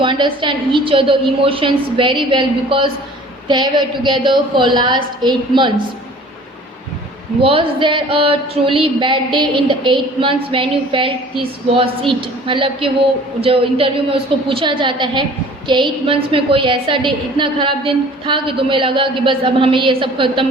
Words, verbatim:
understand each other emotions very well because they were together for last eight months. Was there a truly bad day in the eight months when you felt this was it? मतलब कि वो जो interview में उसको पूछा जाता है कि एट मंथ्स में कोई ऐसा डे, इतना ख़राब दिन था कि तुम्हें लगा कि बस अब हमें ये सब खत्म